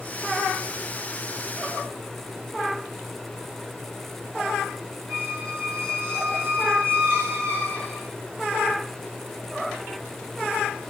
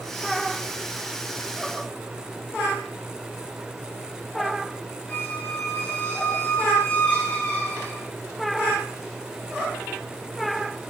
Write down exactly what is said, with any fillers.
(no speech)